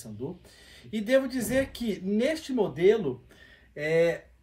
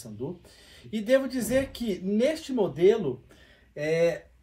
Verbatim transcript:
Sandu. E devo dizer que neste modelo, é,